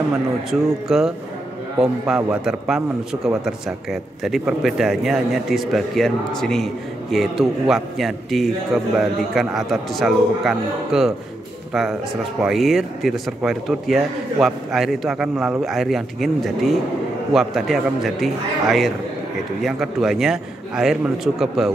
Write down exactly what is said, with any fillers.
menuju ke pompa water pump menuju ke water jacket. Jadi perbedaannya hanya di sebagian sini, yaitu uapnya dikembalikan atau disalurkan ke reservoir. Di reservoir itu dia uap air itu akan melalui air yang dingin menjadi uap tadi akan menjadi air gitu. Yang keduanya air menuju ke bawah